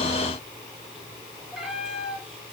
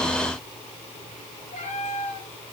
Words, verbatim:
(no speech)